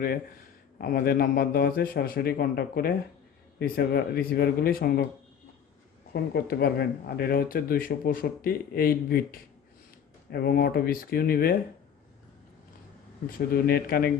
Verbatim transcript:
আমাদের নাম্বার দেওয়া আছে, সরাসরি কন্ট্যাক্ট করে রিসিভার রিসিভারগুলি সংরক্ষণ করতে পারবেন। আর এটা হচ্ছে দুইশো পঁয়ষট্টি এইট বিট এবং অটো বিস্কিউ নিবে, শুধু নেট কানেক্ট